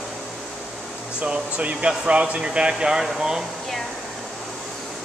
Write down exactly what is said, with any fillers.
So, so you've got frogs in your backyard at home? Yeah.